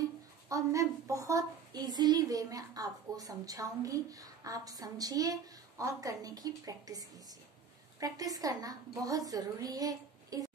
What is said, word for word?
और मैं बहुत इजीली वे में आपको समझाऊंगी। आप समझिए और करने की प्रैक्टिस कीजिए। प्रैक्टिस करना बहुत जरूरी है।